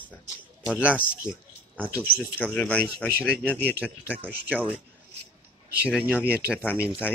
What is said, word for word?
podlaskie. A tu wszystko, proszę Państwa, średniowiecze, tutaj kościoły. Średniowiecze, pamiętają?